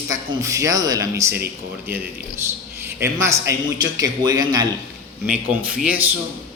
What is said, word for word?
está confiado de la misericordia de Dios. Es más, hay muchos que juegan al me confieso